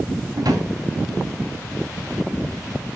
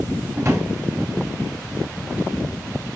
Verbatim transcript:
(no speech)